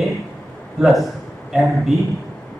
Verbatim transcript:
plus M B